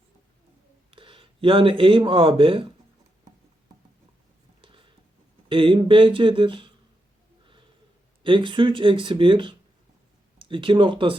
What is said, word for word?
Yani eğim A B eğim B C'dir. Eksi üç eksi bir iki nokta